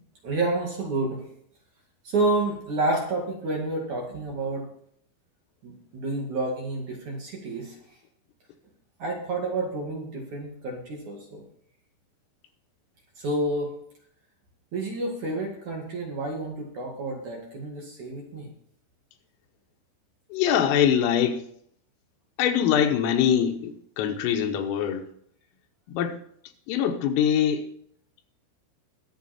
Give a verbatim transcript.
Yeah, I'm also good. So, last topic when we were talking about doing blogging in different cities, I thought about roaming different countries also. So, which is your favorite country and why you want to talk about that? Can you just say with me? Yeah, I like I do like many countries in the world, but you know today